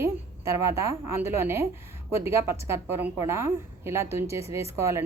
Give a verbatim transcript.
తర్వాత అందులోనే కొద్దిగా పచ్చకర్పూరం కూడా ఇలా తుంచేసి వేసుకోవాలండి.